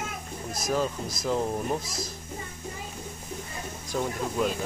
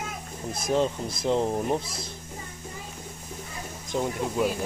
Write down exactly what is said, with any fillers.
خمسة خمسة ونص تا هو ندير الكوارد.